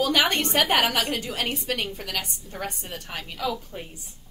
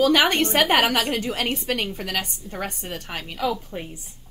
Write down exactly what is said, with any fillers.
Well, now that you said that, I'm not going to do any spinning for the next, the rest of the time, you know. Oh, please.